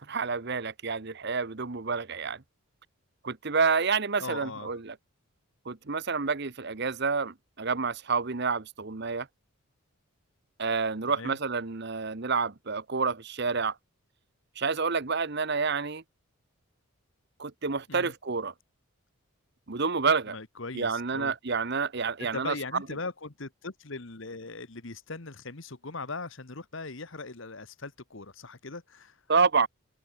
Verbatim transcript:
على بالك يعني الحقيقة بدون مبالغة يعني. كنت ب يعني آه، مثلًا آه. هاقول لك، كنت مثلًا باجي في الأجازة أجمّع أصحابي نلعب استغماية، آآ نروح تمام. مثلًا نلعب كورة في الشارع. مش عايز أقول لك بقى إن أنا يعني كنت إمم. محترف كورة، بدون مبالغة. ما كويس يعني أوي. أنا يعني أنا يع أنت يعني أنا بقى يعني أنت أصحابي بقى كنت الطفل ال اللي بيستنى الخميس والجمعة بقى عشان يروح بقى يحرق ال الأسفلت كورة، صح كده؟ طبعًا.